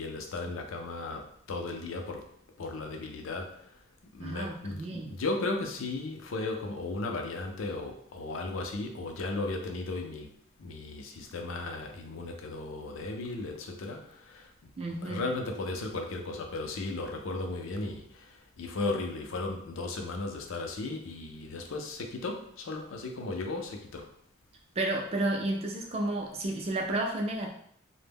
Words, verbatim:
y el estar en la cama todo el día por, por la debilidad, ah, me, yo creo que sí fue como una variante o, o algo así, o ya lo había tenido y mi, mi sistema inmune quedó débil, etcétera. Uh-huh. Realmente podía ser cualquier cosa, pero sí, lo recuerdo muy bien y, y fue horrible. Y fueron dos semanas de estar así y después se quitó solo, así como llegó, se quitó. Pero, pero y entonces, ¿cómo? Si, si la prueba fue negativa,